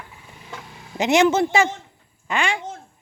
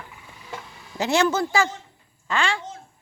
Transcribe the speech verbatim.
Ganyan buntag. Ha?